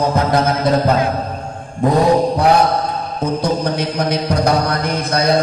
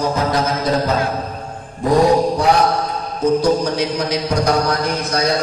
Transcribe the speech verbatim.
Pandangan ke depan, Bu, Pak, untuk menit-menit pertama ini saya